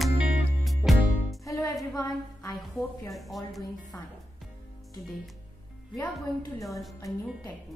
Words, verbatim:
Hello everyone, I hope you are all doing fine. Today we are going to learn a new technique